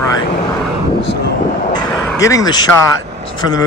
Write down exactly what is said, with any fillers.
Right. So getting the shot from the